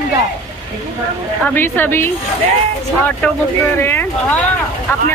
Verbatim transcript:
अभी सभी auto book कर रहे हैं अपने